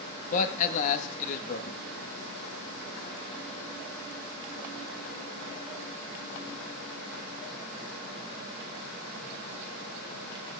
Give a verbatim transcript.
But at last it was born.